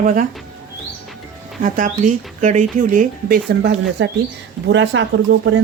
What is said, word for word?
बघा आता आपली कढई ठेवली आहे बेसन भाजण्यासाठी. बुरा साखर जोपर्यंत